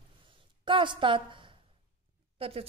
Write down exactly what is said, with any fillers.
का असतात तर